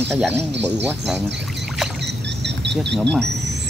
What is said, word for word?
Cái dẫn bự quá trời, chết ngủm à.